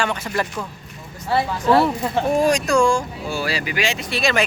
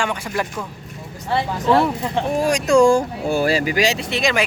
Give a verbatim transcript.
Tama ka sa vlog ko. Oh, oh, ito. Oh, yan. Bibigay ito sticker. May